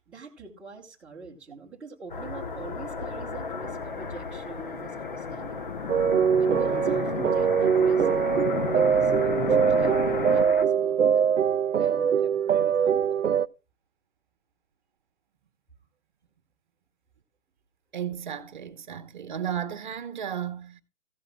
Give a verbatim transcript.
That requires courage, you know, because opening up always carries that risk of rejection or misunderstanding. But girls often take that risk because emotional clarity matters more to them than temporary comfort. Exactly, exactly. On the other hand, uh,